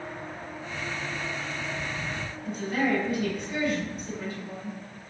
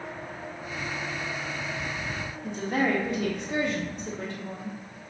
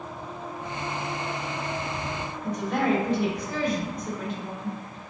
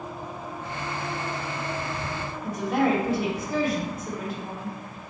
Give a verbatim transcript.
"It's a very pretty excursion," said Winterbourne.